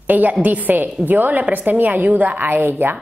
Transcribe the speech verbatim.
Ella dice, yo le presté mi ayuda a ella